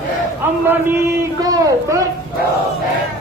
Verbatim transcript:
Ammani, go back!